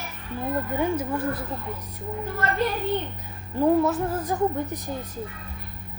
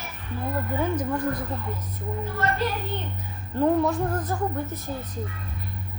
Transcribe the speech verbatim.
Ну, лабіринт, де можна загубитися. Ну, можна тут загубитися, Ефі.